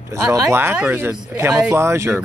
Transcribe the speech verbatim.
Is it all I, black I or is use, it camouflage I, or?